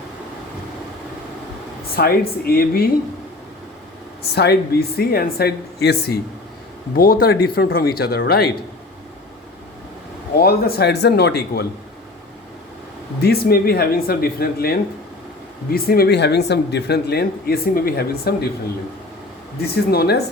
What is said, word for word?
sides A B, side B C and side A C, both are different from each other, right? All the sides are not equal. This may be having some different length, B C may be having some different length, A C may be having some different length. This is known as